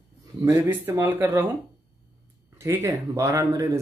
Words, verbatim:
मैं भी इस्तेमाल कर रहा हूँ। ठीक है, बहरहाल मेरे